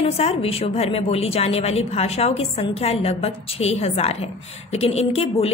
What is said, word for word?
अनुसार विश्व भर में बोली जाने वाली भाषाओं की संख्या लगभग छह हजार है, लेकिन इनके बोले